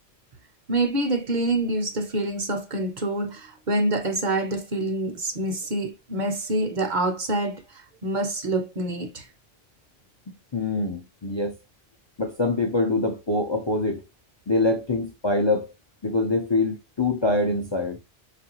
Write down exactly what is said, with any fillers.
Maybe the cleaning gives the feelings of control when the inside the feelings messy, messy, the outside must look neat. Hmm, yes. But some people do the po- opposite. They let things pile up because they feel too tired inside.